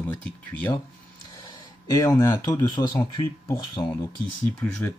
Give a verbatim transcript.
automatique Tuya. Et on a un taux de soixante-huit pour cent. Donc ici, plus je vais